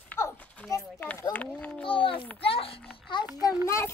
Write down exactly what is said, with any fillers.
Oh, yeah, like that. Oh, oh, how's the mess?